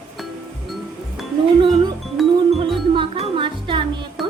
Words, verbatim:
নুন নুন হলুদ মাখা মাছটা আমি এখন